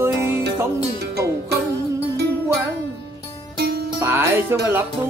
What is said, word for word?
Không thù không oán, tại sao mà lập mưu